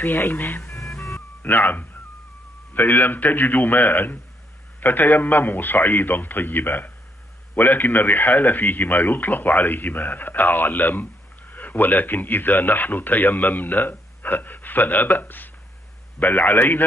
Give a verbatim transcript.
يا إمام. نعم، فإن لم تجدوا ماء فتيمموا صعيدا طيبا، ولكن الرحال فيه ما يطلق عليه ماء. أعلم، ولكن إذا نحن تيممنا فلا بأس. بل علينا